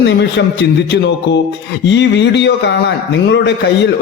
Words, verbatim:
നിമിഷം ചിന്തിച്ചു നോക്കൂ. ഈ വീഡിയോ കാണാൻ നിങ്ങളുടെ കയ്യിൽ